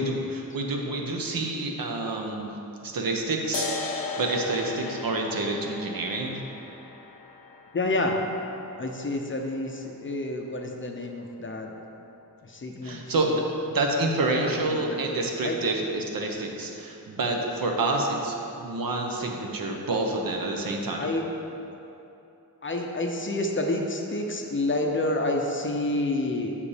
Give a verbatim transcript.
do we do we do see um, statistics, but it's statistics orientated to engineering. Yeah, yeah. I see that is uh, what is the name of that So th- signature? that's inferential and I descriptive statistics. But for us, it's one signature, both of them at the same time. I I I see statistics later. I see